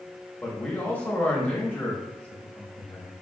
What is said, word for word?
But we also are in danger, said the pumpkin man.